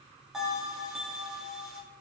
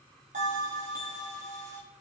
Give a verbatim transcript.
(no speech)